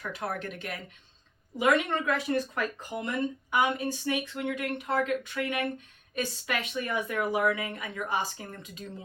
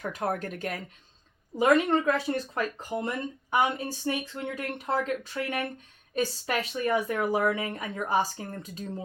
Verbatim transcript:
her target again. Learning regression is quite common um, in snakes when you're doing target training, especially as they're learning and you're asking them to do more